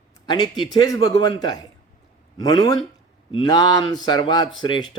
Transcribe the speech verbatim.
आणि तिथेच भगवंत आहे. म्हणून नाम सर्वात श्रेष्ठ